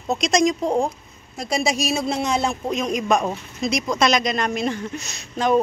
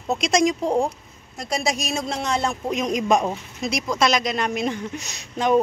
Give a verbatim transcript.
O, kita nyo po, oh. Nagkandahinog na nga lang po yung iba, oh. Hindi po talaga namin na, na